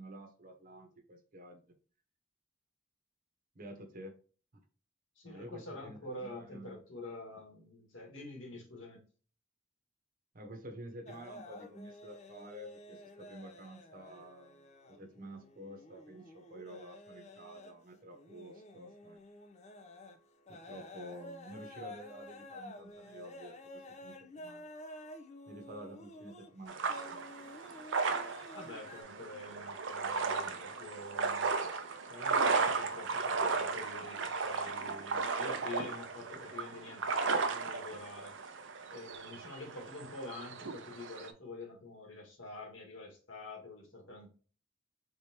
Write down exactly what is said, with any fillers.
là sull'Atlantico e spiagge. Beato te. Sì, Eh, noi qua questo sarà fine ancora la settimana, temperatura. Cioè, dimmi, dimmi, scusami. eh, questo fine settimana ho un po' di commesse da fare perché sono stato in vacanza la settimana scorsa, quindi c'ho poi roba da fare in casa, da mettere a posto, sai. Purtroppo non riuscirò a, de- a dedicarmi tanto a mio hobby, ecco, questo fine settimana. Mi rifarò tutto il fine settimana per quello. Vabbè, comunque è proprio veramente io qui non ho fatto praticamente niente per lavorare. Eh, mi sono anche fatto un po' avanti perché dico adesso voglio un attimo rilassarmi, arriva l'estate, voglio stare tranquillo